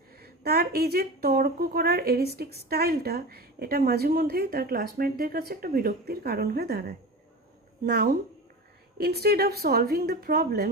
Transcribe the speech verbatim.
তার এই যে তর্ক করার এরিস্টিক স্টাইলটা, এটা মাঝে মধ্যেই তার ক্লাসমেটদের কাছে একটা বিরক্তির কারণ হয়ে দাঁড়ায়। Noun, instead of solving the problem,